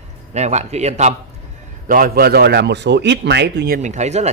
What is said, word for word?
Nên các bạn cứ yên tâm. Rồi vừa rồi là một số ít máy, tuy nhiên mình thấy rất là